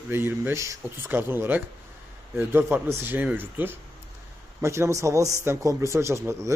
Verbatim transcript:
ve yirmi beş otuz karton olarak dört farklı seçeneği mevcuttur. Makinamız havalı sistem kompresör çalışmaktadır.